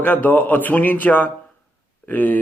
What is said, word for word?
do odsłonięcia yy,